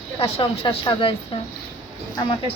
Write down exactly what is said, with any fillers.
তার সংসার সাজাইছে, আমাকে